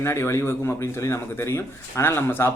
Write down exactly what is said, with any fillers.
பின்னாடி வழிவகுக்கும் அப்படின்னு சொல்லி நமக்கு தெரியும். ஆனால் நம்ம சாப்பிட